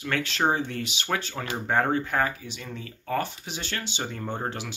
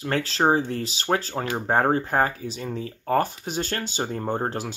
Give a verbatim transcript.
To make sure the switch on your battery pack is in the off position so the motor doesn't